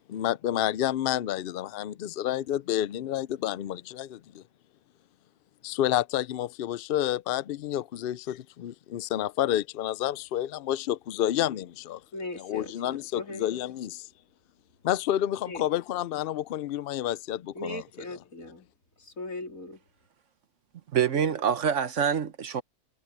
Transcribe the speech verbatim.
من به مریم من رای دادم، حمیدرضا رای داد، برلین رای داد، با امین مالکی رای داد دیگه. سوئیل حتی اگه مافیا باشه بعد بگین یاکوزایی شده تو این سه نفره که به نظرم سوئیل هم باشه یاکوزایی هم نمیشه آخه. یعنی اورجینال نیست یاکوزایی هم نیست. من سوئیل رو میخوام کاور کنم، بهنا بکنیم بیرون، من یه وصیت بکنم فعلا. سوئیل برو. ببین آخه اصلا شما